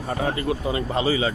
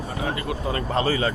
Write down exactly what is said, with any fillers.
হাঁটাহাঁটি করতে অনেক ভালোই লাগে।